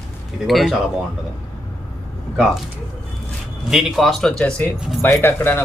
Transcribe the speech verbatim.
ఇది కూడా చాలా బాగుంటుంది. ఇంకా దీని కాస్ట్ వచ్చేసి బయట ఎక్కడైనా